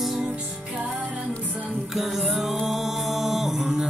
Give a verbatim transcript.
Cara nos